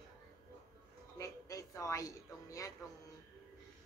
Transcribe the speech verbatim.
ในในซอยตรงเนี้ยตรง